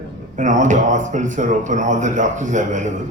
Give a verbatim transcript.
And all the hospitals are open, all the doctors are available.